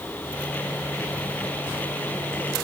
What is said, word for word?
(no speech)